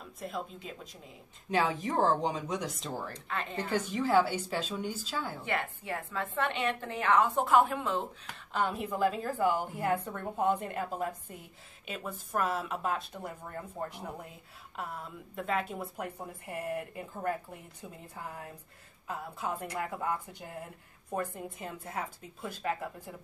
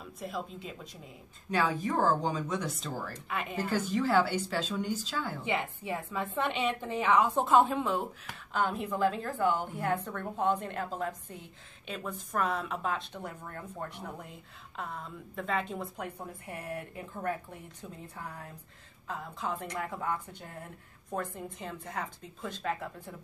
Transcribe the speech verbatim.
to help you get what you need. Now, you are a woman with a story. I am. Because you have a special needs child. Yes, yes. My son, Anthony, I also call him Moo. Um, he's eleven years old. Mm-hmm. He has cerebral palsy and epilepsy. It was from a botched delivery, unfortunately. Oh. Um, the vacuum was placed on his head incorrectly too many times, um, causing lack of oxygen, forcing him to have to be pushed back up into the